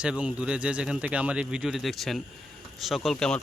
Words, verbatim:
এবং দূরে যে যেখান থেকে আমার এই ভিডিওটি দেখছেন সকলকে আমার